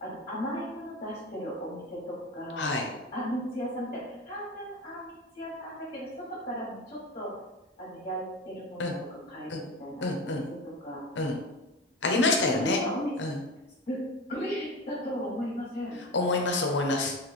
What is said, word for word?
あの、甘いもの出してるお店とか、はい。あんみつ屋さんって、半分あんみつ屋さんだけど、外からもちょっと、あの、焼いてるもうん。のとか買えるみたいなうんお店とかうん。うん。ありましたよね。あの、青いうん。すっごいだと思いません？思います思います。